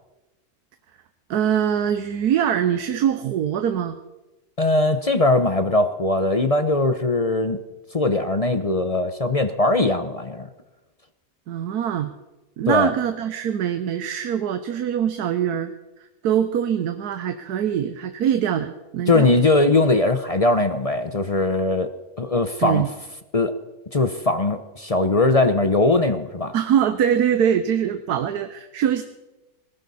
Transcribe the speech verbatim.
呃，鱼饵你是说活的吗？呃，这边儿买不着活的，一般就是做点儿那个像面团儿一样的玩意儿。啊，那对，个倒是没没试过，就是用小鱼儿勾勾引的话，还可以，还可以钓的，能就是你钓的。就用的也是海钓那种呗，就是呃仿对，呃就是仿小鱼儿在里面游那种是吧？哦，对对对，就是把那个收